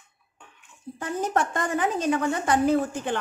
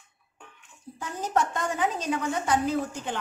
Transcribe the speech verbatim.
தண்ணி பத்தாதுன்னா நீங்கள் இன்னும் கொஞ்சம் தண்ணி ஊற்றிக்கலாம்.